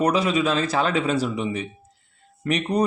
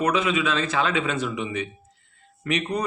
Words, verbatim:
ఫొటోస్లో చూడడానికి చాలా డిఫరెన్స్ ఉంటుంది. మీకు